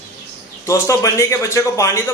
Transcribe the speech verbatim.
दोस्तों बन्नी के बच्चे को पानी तो